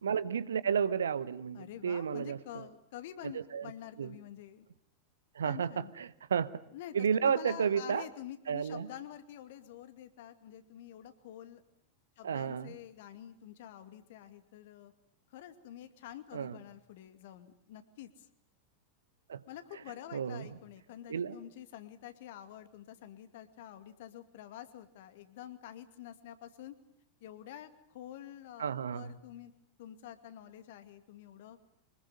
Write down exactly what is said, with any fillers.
मला गीत लिहायला वगैरे आवडेल म्हणजे अरे ते वाह! मला म्हणजे क जास्त कवी बन म्हणजे असं बनणार हं. तुम्ही म्हणजे. छान, छान. नाही मी तसं लिहिल्या होत्या तुम्हाला कविता आहे तुम्ही अ, तुम्ही शब्दांवरती एवढे जोर देतात म्हणजे तुम्ही एवढं खोल शब्दांचे हां. गाणी तुमच्या आवडीचे आहेत तर अ, खरंच तुम्ही एक छान कवी बनाल हां. पुढे जाऊन नक्कीच. मला खूप बरं हो. वाटलं ऐकून एकंदरीत तिला तुमची संगीताची आवड, तुमचा संगीताच्या आवडीचा जो प्रवास होता एकदम काहीच नसण्यापासून एवढ्या खोल अ, हां, हां, वर हां. तुम्ही तुमचं आता नॉलेज आहे. तुम्ही एवढं